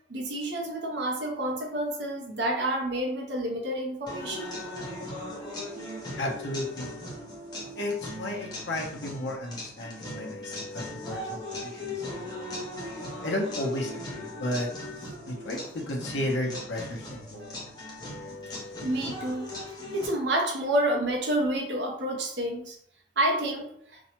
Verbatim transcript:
Decisions with a massive consequences that are made with a limited information. Absolutely. It's why I try to be more understanding when I see controversial decisions. I don't always agree, but I try to consider the pressures involved. Me too. It's a much more mature way to approach things. I think